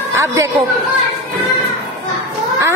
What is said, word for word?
अब देखो